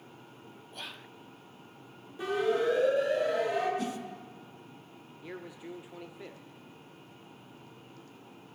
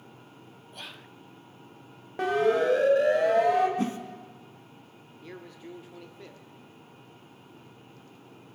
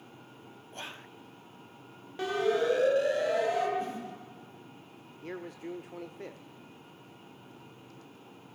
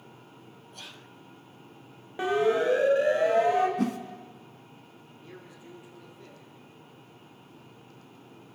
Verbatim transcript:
Year was June twenty-fifth.